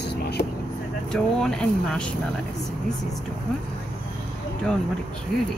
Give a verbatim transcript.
This is Marshmallow. Dawn and Marshmallow. So this is Dawn. Dawn, what a cutie.